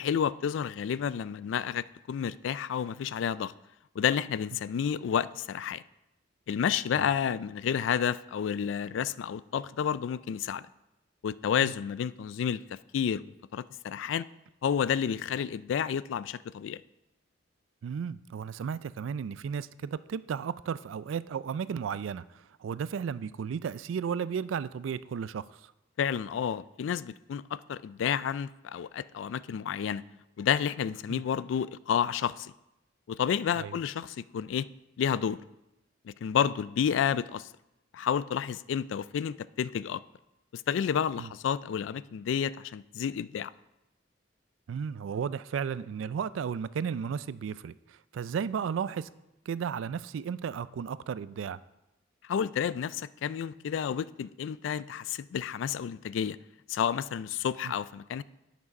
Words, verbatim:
حلوة بتظهر غالبًا لمّا دماغك تكون مرتاحة وما فيش عليها ضغط، وده اللي إحنا بنسميه وقت السرحان. المشي بقى من غير هدف أو ال الرسم أو الطبخ ده برضه ممكن يساعدك، والتوازن ما بين تنظيم التفكير وفترات السرحان هو ده اللي بيخلّي الإبداع يطلع بشكل طبيعي. إمم، هو أنا سمعت كمان إن في ناس كده بتبدع أكتر في أوقات أو أماكن معيّنة، هو ده فعلًا بيكون ليه تأثير والّا بيرجع لطبيعة كل شخص؟ فعلًا آه، في ناس بتكون أكتر إبداعًا في أوقات أو أماكن معيّنة، وده اللي إحنا بنسميه برضه إيقاع شخصي، وطبيعي بقى أيوه. كل شخص يكون إيه، ليها دور، لكن برضه البيئة بتأثّر، فحاول تلاحظ إمتى وفين أنت بتنتج أكتر، واستغل بقى إمم. اللحظات أو الأماكن ديّة عشان تزيد إبداعك. إمم، هو واضح فعلًا إن الوقت أو المكان المناسب بيفرق، فإزاي بقى ألاحظ كده على نفسي إمتى أكون أكتر إبداع؟ حاول تراقب نفسك كام يوم كده واكتب إمتى أنت حسيت بالحماس أو الإنتاجية، سواء مثلًا الصبح إمم. أو في مكان